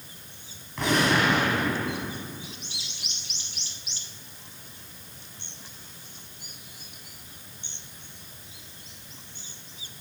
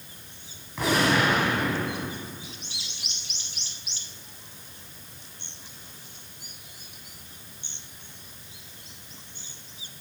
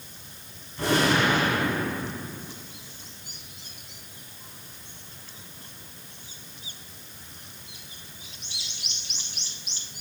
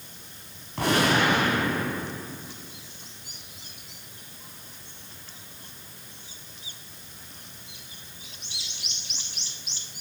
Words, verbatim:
(no speech)